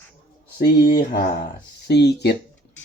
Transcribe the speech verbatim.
สี่ห้าสี่เจ็ด